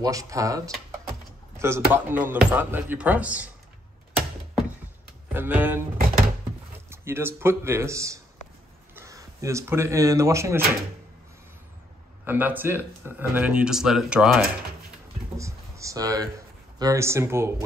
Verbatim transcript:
wash pad. There's a button on the front that you press. And then you just put this, you just put it in the washing machine. And that's it. And then you just let it dry. So very simple.